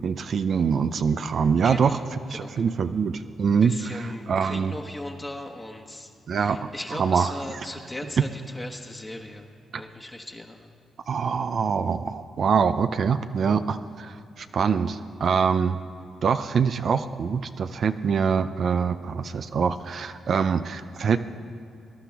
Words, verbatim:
Intrigen und so ein Kram. Ja, doch, finde ich auf jeden Fall gut. Mhm. Bisschen Krieg Ähm, noch hier und da und ja, ich glaube, das Hammer. war zu der Zeit die teuerste Serie, wenn ich mich richtig erinnere. Oh, wow, okay, ja, spannend. Ähm, doch, finde ich auch gut. Da fällt mir, äh, was heißt auch, ähm, fällt